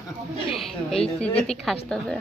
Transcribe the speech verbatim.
এই যে যেটি খাসতেছে